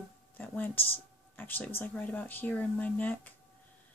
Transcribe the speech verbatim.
that went, actually it was like right about here in my neck.